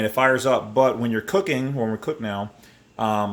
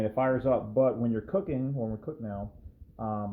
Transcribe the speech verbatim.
and it fires up. But when you're cooking, when we're cooked now, um,